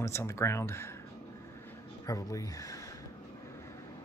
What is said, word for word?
When it's on the ground, probably